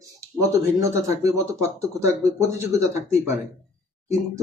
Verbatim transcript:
মত ভিন্নতা থাকবে, মত পার্থক্য থাকবে, প্রতিযোগিতা থাকতেই পারে, কিন্তু